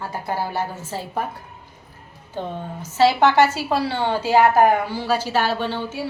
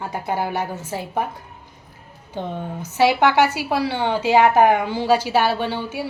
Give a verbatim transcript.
आता करावं लागेल स्वयंपाक. तर स्वयंपाकाची पण ते आता मुगाची डाळ बनवते